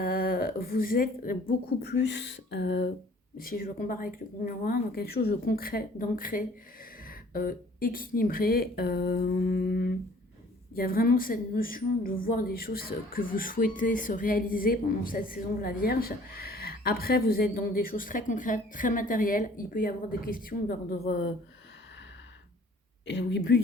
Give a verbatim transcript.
euh, vous êtes beaucoup plus, euh, si je le compare avec le numéro un, dans quelque chose de concret, d'ancré, euh, équilibré. Euh, il y a vraiment cette notion de voir des choses que vous souhaitez se réaliser pendant cette saison de la Vierge. Après, vous êtes dans des choses très concrètes, très matérielles. Il peut y avoir des questions d'ordre... Euh, oui,